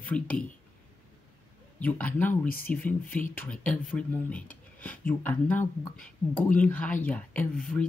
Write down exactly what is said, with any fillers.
every day. You are now receiving victory every moment. You are now going higher every